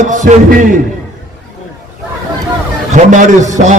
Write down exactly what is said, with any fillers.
से ही हमारे साथ